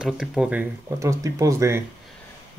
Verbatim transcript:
cuatro tipos de, cuatro tipos de,